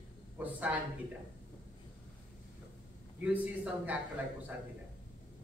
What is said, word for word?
cosine theta. You'll see some factor like cosine theta.